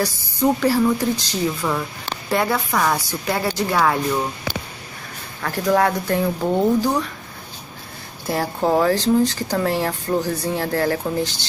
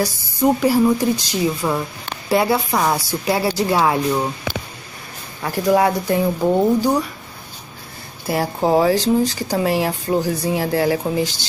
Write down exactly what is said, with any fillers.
É super nutritiva, pega fácil, pega de galho. Aqui do lado tem o boldo, tem a cosmos, que também a florzinha dela é comestível.